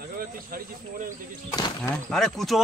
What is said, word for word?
হ্যাঁ আরে কুচো